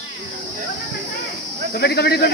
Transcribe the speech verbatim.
kabaddi kabaddi